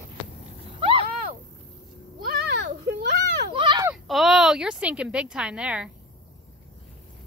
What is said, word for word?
Whoa! Whoa! Whoa! Oh, you're sinking big time there.